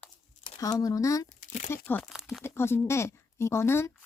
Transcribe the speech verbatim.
다음으로는 빅테컷, 빅테컷인데 이거는